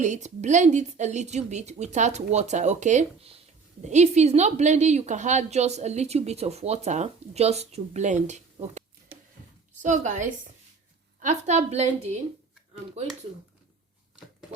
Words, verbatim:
it, blend it a little bit without water. Okay, if it's not blending, you can add just a little bit of water just to blend. Okay, so guys, after blending, I'm going to